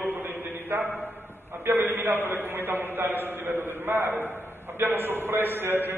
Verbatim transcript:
come indennità, abbiamo eliminato le comunità montane sul livello del mare, abbiamo soppresso anche